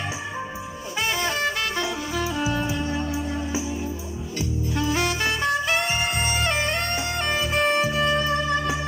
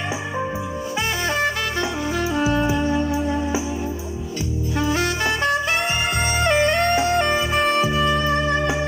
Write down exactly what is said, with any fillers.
(no speech)